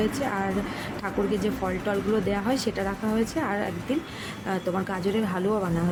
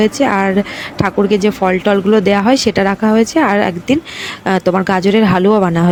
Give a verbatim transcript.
হয়েছে আর ঠাকুরকে যে ফল টলগুলো দেওয়া হয় সেটা রাখা হয়েছে আর একদিন তোমার গাজরের হালুয়া বানা